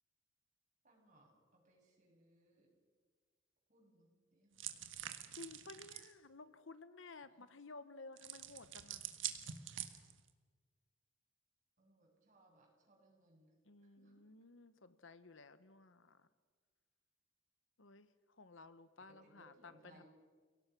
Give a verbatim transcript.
ตังค์เหรอเอาไปซื้อหุ้นมั้งหรือยังจริงปะเนี่ยลงทุนตั้งแต่มัธยมเลยทำไมโหดจังอะเออแบบชอบอะชอบเรื่องเงินอืมสนใจอยู่แล้วนี่ว่าเฮ้ยของเรารู้ป้าเราหาตังค์ไปทำ